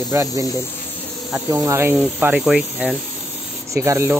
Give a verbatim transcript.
Brad Wendell. At yung aking parikoy, ayan, si Carlo.